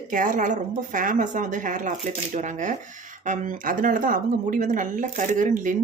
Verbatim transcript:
கேரளாவில் ரொம்ப ஃபேமஸாக வந்து ஹேரில் அப்ளை பண்ணிட்டு வராங்க. அதனால தான் அவங்க முடி வந்து நல்லா கருகருன்னு லென்த்